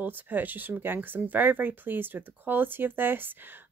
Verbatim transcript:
to purchase from again, because I'm very very pleased with the quality of this.